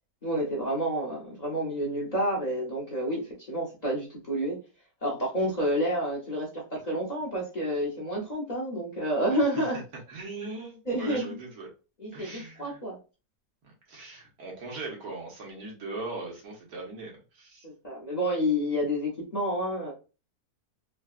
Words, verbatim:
Nous, on était vraiment, heu, vraiment au milieu de nulle part et donc heu, oui, effectivement, c'est pas du tout pollué. Alors par contre, heu, l'air, heu, tu le respires pas très longtemps parce qu'il fait moins trente, hein, donc heu, Ouais, je me doute, ouais. il fait vite froid, quoi. On congèle quoi, en cinq minutes dehors, heu, c'est bon, c'est terminé. C'est ça. Mais bon, il y a des équipements, hein,